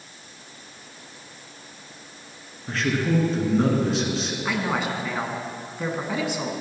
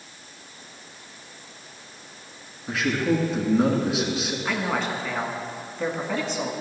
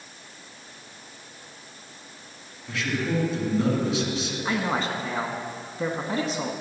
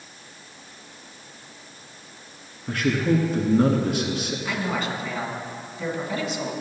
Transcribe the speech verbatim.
I should hope that none of this has. I know I shall fail. They're prophetic souls.